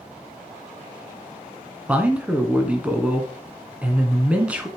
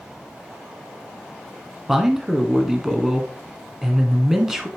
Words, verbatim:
Find her, worthy Bobo, and in the